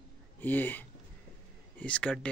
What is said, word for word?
ये इसका